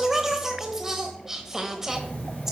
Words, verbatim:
Your house open today. Santa